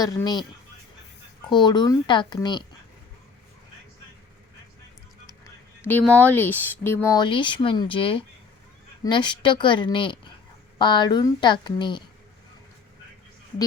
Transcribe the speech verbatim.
करणे, खोडून टाकणे. डिमॉलिश डिमॉलिश म्हणजे नष्ट करणे, पाडून टाकणे.